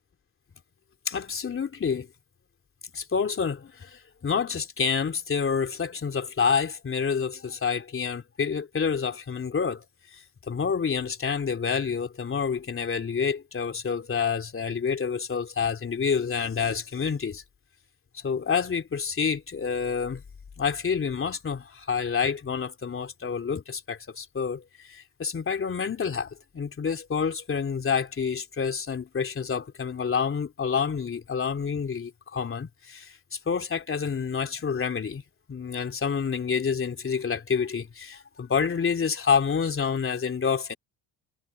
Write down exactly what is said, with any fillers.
Absolutely. Sports are not just games, they are reflections of life, mirrors of society, and pi- pillars of human growth. The more we understand their value, the more we can evaluate ourselves as elevate ourselves as individuals and as communities. So, as we proceed, uh, I feel we must now highlight one of the most overlooked aspects of sport, its impact on mental health. In today's world, where anxiety, stress, and pressures are becoming alarm- alarmingly, alarmingly common, sports act as a natural remedy. When someone engages in physical activity, the body releases hormones known as endorphins